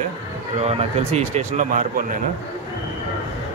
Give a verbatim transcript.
నాకు తెలిసి ఈ స్టేషన్లో మారిపోను నేను.